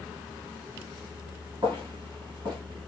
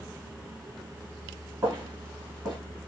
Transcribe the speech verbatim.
(no speech)